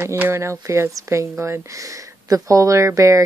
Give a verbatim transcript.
U N L P S penguin, the polar bear